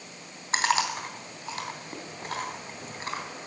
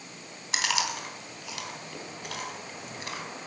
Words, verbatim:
(no speech)